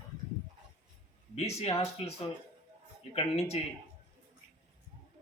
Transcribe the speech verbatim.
BC hostels ఇక్కడి నుంచి